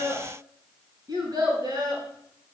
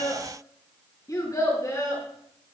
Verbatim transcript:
You go, girl.